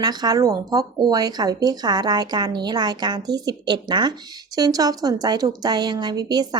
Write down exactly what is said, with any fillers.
นะคะหลวงพ่อกลวยค่ะพี่ๆขารายการนี้รายการที่สิบเอ็ดนะชื่นชอบสนใจถูกใจยังไงพี่ๆส